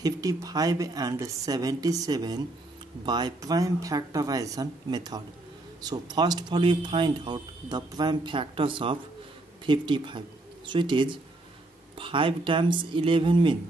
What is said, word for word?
fifty-five and seventy-seven by prime factorization method. So first of all we find out the prime factors of fifty-five. So it is five times eleven means